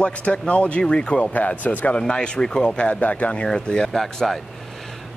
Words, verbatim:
Flex Technology recoil pad. So it's got a nice recoil pad back down here at the back side.